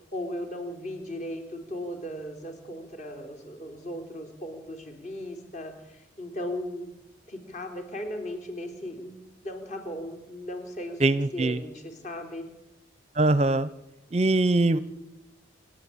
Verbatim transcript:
ou eu não vi direito todas as contra os, os outros pontos de vista, então ficava eternamente nesse não tá bom, não sei o Entendi. suficiente, sabe? Aham. E